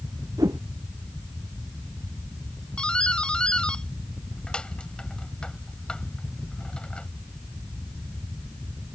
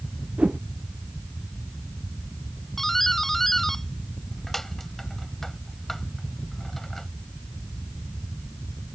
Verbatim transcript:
(no speech)